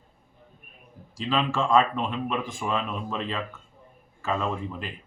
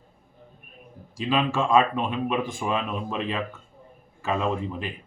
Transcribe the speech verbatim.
दिनांक आठ नोव्हेंबर ते सोळा नोव्हेंबर या कालावधीमध्ये